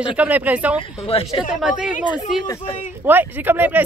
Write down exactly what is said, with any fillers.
J'ai comme l'impression, ouais. Je suis toute émotive moi aussi. Ouais, j'ai comme l'impression.